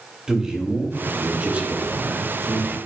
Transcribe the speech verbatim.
to you, which is required to you.